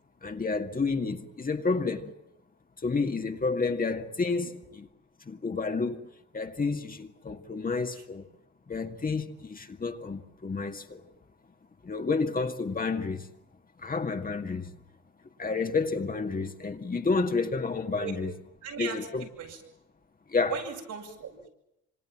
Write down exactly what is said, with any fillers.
and they are doing it, it's a problem. To me, it's a problem. There are things you should overlook, there are things you should compromise for, there are things you should not compromise for. You know, when it comes to boundaries, I have my boundaries. I respect your boundaries, and you don't want to respect my own Okay, boundaries. let me There's a ask you a problem. question. Yeah. When it comes to